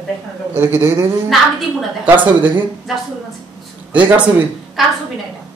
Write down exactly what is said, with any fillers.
এটা কি দেখি দেখি না আমি দিব না দেখ কার ছবি দেখি যার ছবি আছে দেখি কার ছবি কার ছবি না এটা